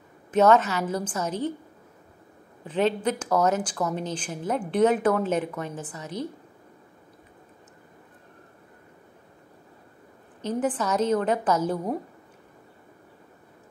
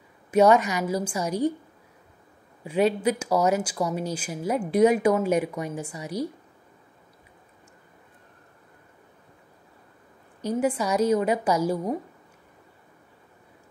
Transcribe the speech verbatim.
Pure handloom sari, red with orange காம்பினேஷனில் dual டோனில் இருக்கும் இந்த சாரீ. இந்த சாரியோட பல்லுவும்